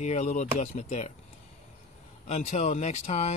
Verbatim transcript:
here, a little adjustment there. Until next time.